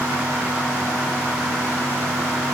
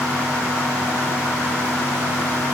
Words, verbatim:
(no speech)